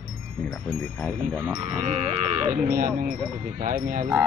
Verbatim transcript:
นี่แหละเพิ่นสิขายกันเดี๋ยวเนาะเป็นเมียนึงก็สิขายเมียลูก